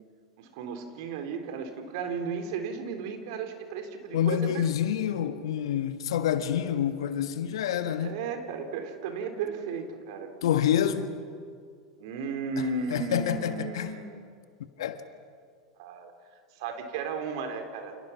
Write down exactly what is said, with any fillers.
uns conosquinhos ali, cara. Acho que o cara, amendoim, cerveja de amendoim, cara, acho que pra esse tipo de Um coisa é perfeito. amendoinzinho, um salgadinho, alguma coisa assim, já era, né? É, cara, é perfe- também é perfeito, cara. Torresmo. Hum. Ah, sabe que era uma, né, cara?